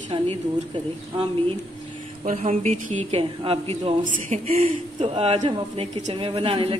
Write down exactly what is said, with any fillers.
परेशानी दूर करे, आमीन। और हम भी ठीक हैं आपकी दुआओं से। तो आज हम अपने किचन में बनाने लगे